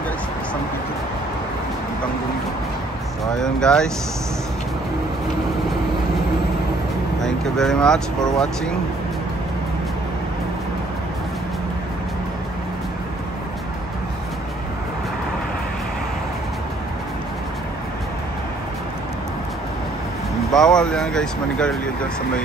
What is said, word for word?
Guys, isang dito. Hanggang dito. So ayun guys. Thank you very much for watching. Bawal yan guys, manigarilyo dyan sa may